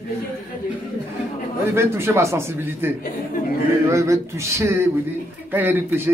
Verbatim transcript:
Il veut toucher ma sensibilité. Il veut toucher, vous dites, quand il y a du péché.